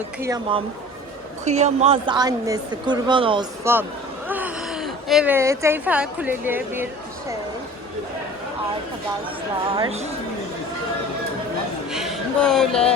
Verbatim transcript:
Kıyamam. Kıyamaz annesi, kurban olsun. Evet, Eyfel Kuleli bir şey. Arkadaşlar. Böyle.